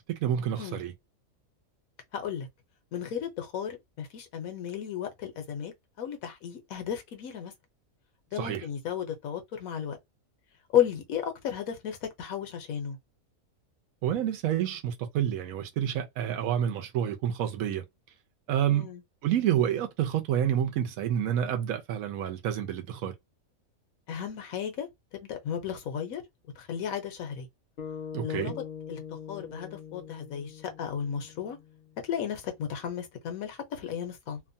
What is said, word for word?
تفتكري ممكن إمم. أخسر إيه؟ هاقول لك، من غير ادخار ما فيش أمان مالي وقت الأزمات أو لتحقيق أهداف كبيرة مثلًا، ده ممكن صحيح. يزود التوتر مع الوقت. قُل لي إيه أكتر هدف نِفْسك تحوّش عشانه؟ هو أنا نفسي أعيش مستقل يعني وأشتري شقة أو أعمل مشروع يكون خاص بيّا. آمم، إمم. قولي لي هو إيه أكتر خطوة يعني ممكن تساعدني إن أنا أبدأ فعلًا وألتزم بالادخار؟ أهم حاجة تبدأ بمبلغ صغير وتخلّيه عادة شهرية، ولو أوكي. ربط الادخار بهدف واضح زي الشقة أو المشروع، هتلاقي نَفْسك متحمس تكمّل حتى في الأيام الصعبة.